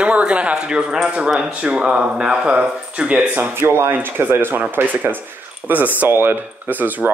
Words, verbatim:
Then what we're gonna have to do is we're gonna have to run to um, Napa to get some fuel line because I just want to replace it because well, this is solid. This is rock.